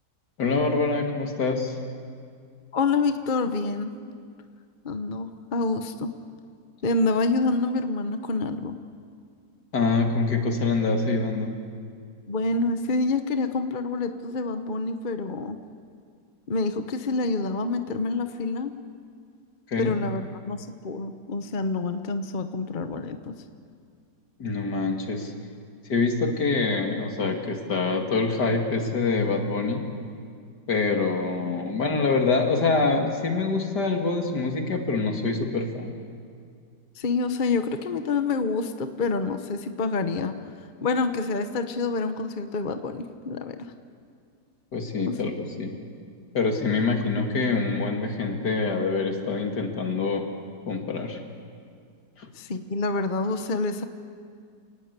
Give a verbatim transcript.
Hola Bárbara, ¿cómo estás? Hola, Víctor, bien, ando a gusto. Le andaba ayudando a mi hermana con algo. Ah, ¿con qué cosa le andabas ayudando? Bueno, es que ella quería comprar boletos de Bad Bunny, pero me dijo que si le ayudaba a meterme en la fila, Ok, pero la verdad no se pudo. O sea, no alcanzó a comprar boletos. no manches. Sí he visto que, o sea, que está todo el hype ese de Bad Bunny, pero bueno, la verdad, o sea, sí me gusta algo de su música, pero no soy súper fan. Sí, o sea, yo creo que a mí también me gusta, pero no sé si pagaría. Bueno, aunque sea estar chido ver un concierto de Bad Bunny, la verdad. Pues sí, O sea, tal vez sí. Pero sí me imagino que un buen de gente ha de haber estado intentando comprar. sí, la verdad, o sea, les